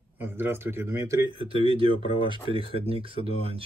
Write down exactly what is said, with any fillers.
Здравствуйте, Дмитрий. Это видео про ваш переходник с одуванчиком.